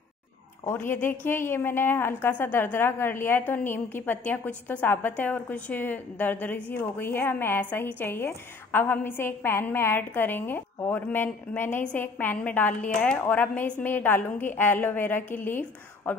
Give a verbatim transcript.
और ये देखिए ये मैंने हल्का सा दरदरा कर लिया है। तो नीम की पत्तियाँ कुछ तो साबुत है और कुछ दरदरी सी हो गई है, हमें ऐसा ही चाहिए। अब हम इसे एक पैन में ऐड करेंगे और मैं मैंने इसे एक पैन में डाल लिया है। और अब मैं इसमें डालूँगी एलोवेरा की लीफ और